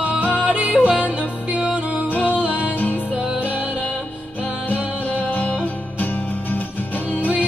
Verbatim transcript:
Party when the funeral ends, da, da, da, da, da, da. And we